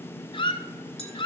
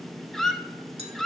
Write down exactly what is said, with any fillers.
(no speech)